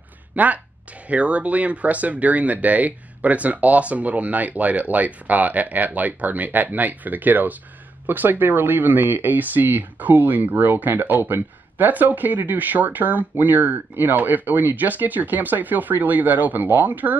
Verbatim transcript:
Not terribly impressive during the day, but it's an awesome little night light at light uh, at, at light, pardon me, at night for the kiddos. Looks like they were leaving the A C cooling grill kind of open. That's okay to do short term when you're, you know, if when you just get to your campsite, feel free to leave that open. Long term,